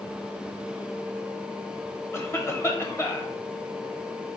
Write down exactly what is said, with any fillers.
(no speech)